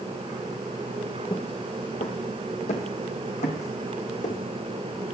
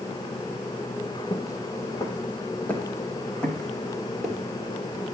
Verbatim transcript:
(no speech)